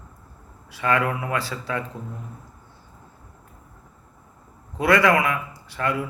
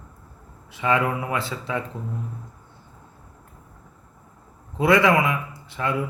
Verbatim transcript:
ഷാരോണിനെ വശത്താക്കുന്നു. കുറേ തവണ ഷാരൂൺ